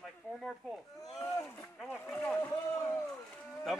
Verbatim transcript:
Like four more pulls. Come on, keep going.